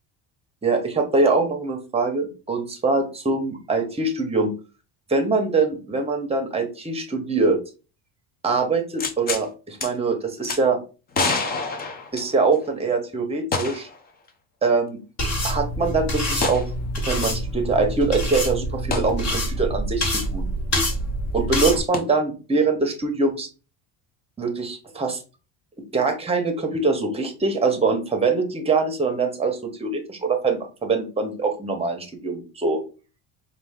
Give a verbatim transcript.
Ja, ich habe da ja auch noch eine Frage und zwar zum I T-Studium. Wenn man denn, wenn man dann I T studiert, arbeitet oder ich meine, das ist ja, ist ja auch dann eher theoretisch, ähm, hat man dann wirklich auch, wenn man studiert ja I T und I T hat ja super viel auch mit Computern an sich zu tun. Und benutzt man dann während des Studiums wirklich fast gar keine Computer so richtig, also man verwendet die gar nicht, sondern lernt alles nur theoretisch oder ver verwendet man die auch im normalen Studium so?